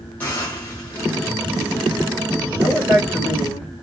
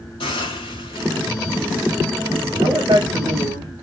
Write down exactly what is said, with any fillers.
I would like to do